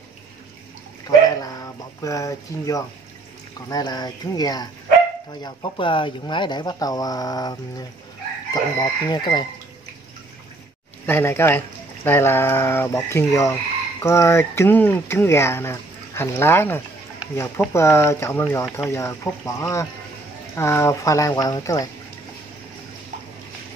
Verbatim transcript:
Còn đây là bọc uh, chiên giòn, còn đây là trứng gà. Rồi vào phút uh, dựng máy để bắt đầu uh, trộn bột nha các bạn. Đây này các bạn, đây là bột chiên giòn, có trứng trứng gà nè, hành lá nè. Giờ phút uh, trộn lên rồi thôi, giờ phút bỏ uh, khoai lang vào các bạn.